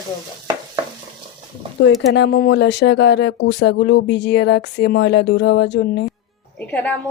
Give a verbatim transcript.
তো এখানে আম্মু মোলার শাক আর কুচাগুলো ভিজিয়ে রাখছে ময়লা দূর হওয়ার জন্য। এখানে আম্মু